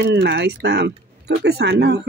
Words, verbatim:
Nice na. Creo que sana.